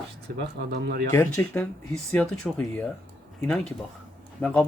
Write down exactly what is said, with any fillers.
İşte bak adamlar yapmış. Gerçekten hissiyatı çok iyi ya. İnan ki bak. Ben kabul